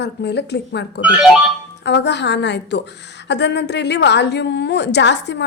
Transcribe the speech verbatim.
Mark ಮೇಲೆ click ಮಾಡ್ಕೋಬೇಕು. ಆವಾಗ ಆನ್ ಆಯಿತು. ಅದರ ನಂತರ ಇಲ್ಲಿ ವಾಲ್ಯೂಮು ಜಾಸ್ತಿ